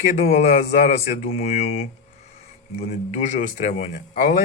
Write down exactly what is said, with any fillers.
скидували, а зараз, я думаю, вони дуже острявані. Але